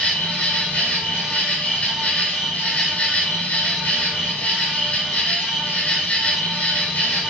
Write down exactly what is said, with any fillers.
(no speech)